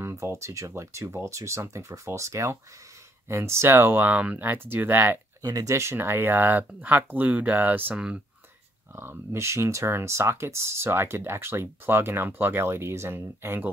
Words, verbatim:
voltage of like two volts or something for full scale. And so um, I had to do that. In addition, I uh, hot glued uh, some um, machine turn sockets so I could actually plug and unplug L E Ds and angle